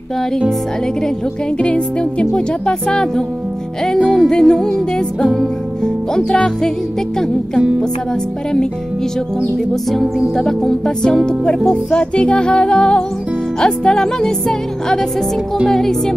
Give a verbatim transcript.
París alegre, loca y gris de un tiempo ya pasado, en un, en un desván, con traje de cancán posabas para mí y yo con devoción pintaba con pasión tu cuerpo fatigado hasta el amanecer, a veces sin comer y siempre